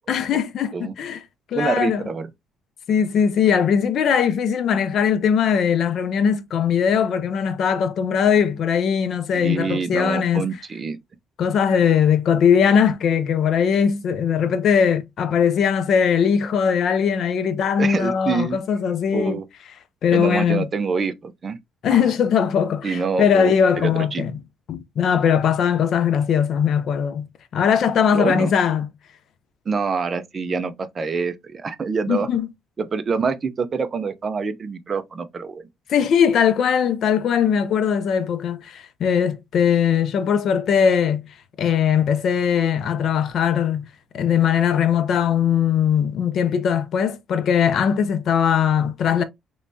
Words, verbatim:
Un- Una risa, Claro. la verdad. Sí, sí, sí. Al principio era difícil manejar el tema de las reuniones con video porque uno no estaba acostumbrado y por ahí, no sé, Y no, fue interrupciones, un chiste. cosas de, de cotidianas que, que por ahí es- de repente aparecía, no sé, el hijo de alguien ahí gritando, Sí. cosas así. Uh, Pero menos mal yo no bueno, tengo hijos, ¿eh? yo tampoco. Si no, Pero uh, digo, sería otro como que, chiste. no, pero pasaban cosas graciosas, me acuerdo. Ahora ya está más Lo bueno, organizada. no, ahora sí, ya no pasa eso, ya, ya no. Lo, pe- lo más chistoso era cuando dejaban abierto el micrófono, pero bueno. Sí, tal cual, tal cual, me acuerdo de esa época. Este, yo por suerte eh, empecé a trabajar de manera remota un, un tiempito después, porque antes estaba trasladada.